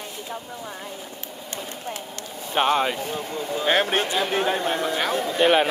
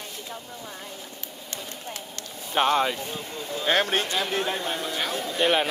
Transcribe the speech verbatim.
Thì công ra ngoài. Trời, em đi em đi đây mà mặc áo. Đây là